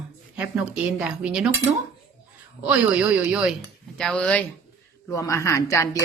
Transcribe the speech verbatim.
have no end ด่ะวิญญาณนกเนาะโอ้ยโอ้ยโอ้ยโอ้ยเจ้าเอ้ยรวมอาหารจานเดียว